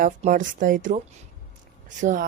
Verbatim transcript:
Of ಮಾಡಿಸ್ತಾ ಇದ್ರು. So